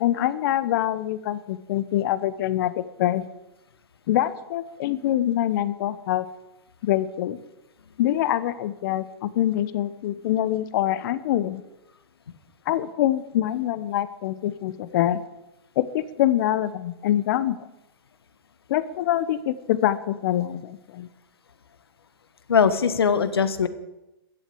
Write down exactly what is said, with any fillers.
And I now value consistency over dramatic bursts. That shift improves my mental health greatly. Do you ever adjust affirmations seasonally or annually? I think mine when life transitions occur. It keeps them relevant and grounded. Flexibility keeps the practice alive, I think. Well, seasonal adjustment